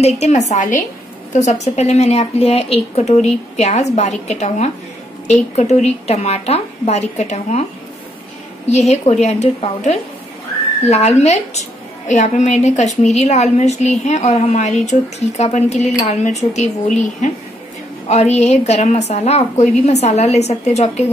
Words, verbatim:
देखते हैं मसाले। तो सबसे पहले मैंने आप लिया है एक कटोरी प्याज बारीक कटा हुआ, एक कटोरी टमाटर बारीक कटा हुआ, ये है कोरिएंडर पाउडर, लाल मिर्च, यहाँ पे मैंने कश्मीरी लाल मिर्च ली है और हमारी जो तीखापन के लिए लाल मिर्च होती है वो ली है, और ये है गरम मसाला। आप कोई भी मसाला ले सकते हैं जो आपके